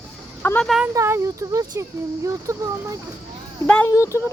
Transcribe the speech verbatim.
Ama ben daha YouTuber çekiyorum. YouTube olmak. Ben YouTuber